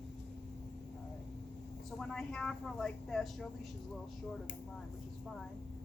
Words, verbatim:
Alright. So when I have her like this, your leash is a little shorter than mine, which is fine.